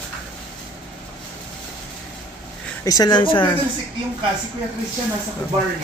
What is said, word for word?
Isa lang so, sa... Yung kasi Kuya Christian nasa bar niya.